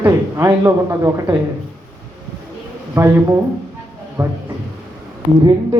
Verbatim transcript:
ఆయనలో ఉన్నది ఒకటే భయము, భక్తి. ఈ రెండే